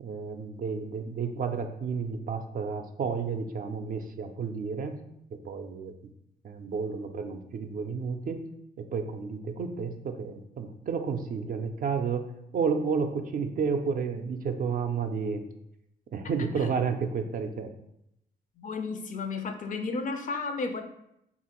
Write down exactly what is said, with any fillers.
ehm, dei, de- dei quadratini di pasta sfoglia, diciamo, messi a bollire, che poi eh, bollono per non più di due minuti, e poi condite col pesto, che insomma te lo consiglio nel caso o lo, o lo cucini te oppure dice tua mamma di, di provare anche questa ricetta. Buonissimo, mi hai fatto venire una fame.